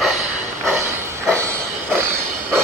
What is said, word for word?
(no speech)